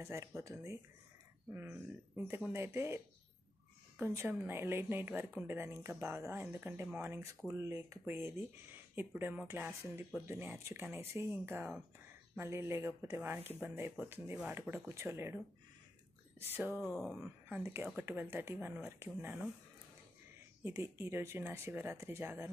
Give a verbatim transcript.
సరిపోతుంది. ఇంతకుముందు అయితే కొంచెం లేట్ నైట్ వరకు ఉండేదాన్ని ఇంకా బాగా, ఎందుకంటే మార్నింగ్ స్కూల్ లేకపోయేది. ఇప్పుడేమో క్లాస్ ఉంది పొద్దున్నే యాక్చుక్ అనేసి ఇంకా మళ్ళీ లేకపోతే వానికి ఇబ్బంది అయిపోతుంది, వాడు కూడా కూర్చోలేడు. సో అందుకే ఒక ట్వెల్వ్ థర్టీ వన్ వరకు ఉన్నాను. ఇది ఈరోజు నా శివరాత్రి జాగారం.